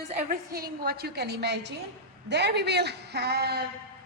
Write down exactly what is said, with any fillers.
everything what you can imagine. There we will have